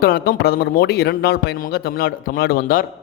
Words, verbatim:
வணக்கம். பிரதமர் மோடி இரண்டு நாள் பயணமாக தமிழ்நாடு தமிழ்நாடு வந்தார்.